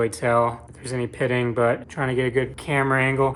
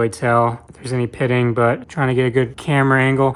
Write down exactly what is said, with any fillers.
Tell if there's any pitting, but trying to get a good camera angle.